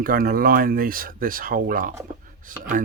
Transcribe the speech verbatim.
I'm going to line this this hole up and